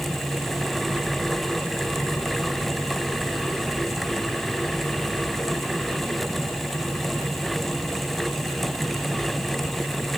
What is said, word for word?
(no speech)